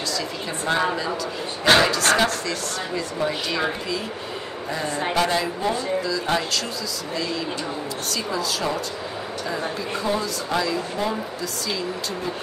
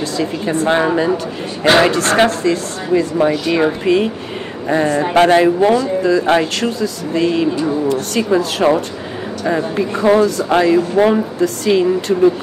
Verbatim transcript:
specific environment, and I discussed this with my D O P, uh, but I want the, I choose this, the um, sequence shot uh, because I want the scene to look